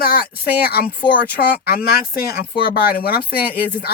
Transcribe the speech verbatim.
not saying I'm for Trump. I'm not saying I'm for Biden. What I'm saying is, is